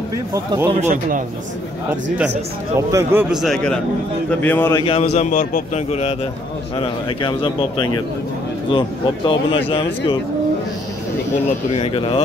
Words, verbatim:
Popdan to'sha qilamiz. Popdan. Popdan ko'p bizda akalar. Bizda bemor akamiz ham bor, popdan ko'radi. Mana akamiz ham popdan keldi. Zo'r. Popda obunachilarimiz ko'p. Qo'llab turing akalar.